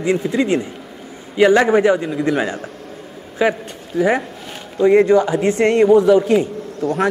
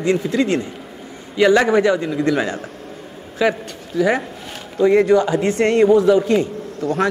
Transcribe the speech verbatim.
दिन फितरी दिन है, ये अल्लाह के भेजा हुआ दिन के दिल में आ जाता। खैर जो है तो ये जो हदीसें हैं ये वो दौर की हैं, तो वहाँ